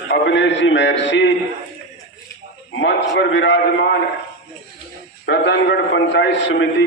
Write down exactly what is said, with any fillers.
अपने सी महर्षि मंच पर विराजमान रतनगढ़ पंचायत समिति